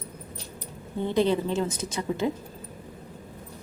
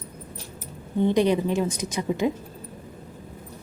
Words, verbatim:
ನೀಟಾಗಿ ಅದ್ರ ಮೇಲೆ ಒಂದು ಸ್ಟಿಚ್ ಹಾಕ್ಬಿಟ್ರೆ